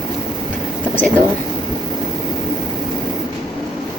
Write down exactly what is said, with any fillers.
Tapos ito,